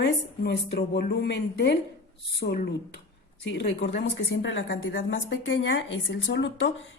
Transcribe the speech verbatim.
es nuestro volumen del soluto. ¿Sí? Recordemos que siempre la cantidad más pequeña es el soluto